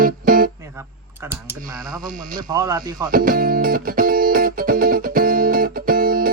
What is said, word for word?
เนี่ยครับกระดังขึ้นมานะครับเพราะมันไม่เพราะลาตีคอร์ด